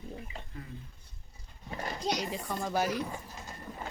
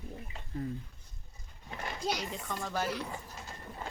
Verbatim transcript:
এই দেখো আমার বাড়ি।